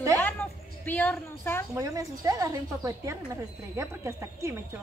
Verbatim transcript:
asusté. Ya no, peor no sabe. Como yo me asusté, agarré un poco de tierra y me restregué porque hasta aquí me echó.